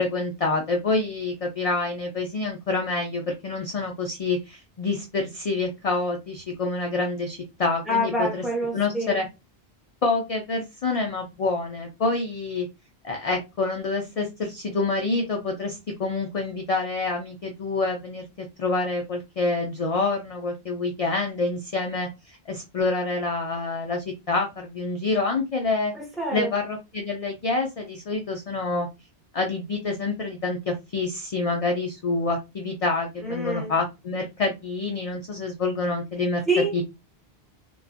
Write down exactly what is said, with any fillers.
frequentate. Poi capirai nei paesini ancora meglio, perché non sono così dispersivi e caotici come una grande città, Eh quindi beh, potresti quello sì. conoscere poche persone ma buone. Poi, e ecco, non dovesse esserci tuo marito, potresti comunque invitare amiche tue a venirti a trovare qualche giorno, qualche weekend e insieme esplorare la la città, farvi un giro. Anche le Questa le è parrocchie delle chiese di solito sono adibite sempre di tanti affissi, magari su attività che vengono Mh. fatte, mercatini, non so se svolgono anche dei Sì. mercati